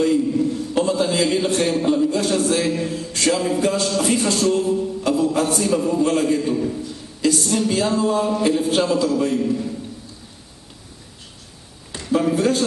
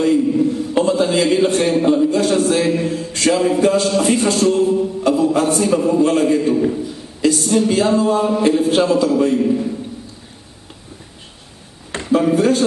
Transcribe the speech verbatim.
עוד מעט אני אגיד לכם על המפגש הזה, שהיה המפגש הכי חשוב עבור אצי ועבור גורל הגטו. עשרים בינואר אלף תשע מאות ארבעים. במפגש